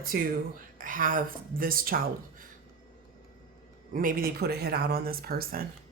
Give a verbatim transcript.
to have this child. Maybe they put a hit out on this person.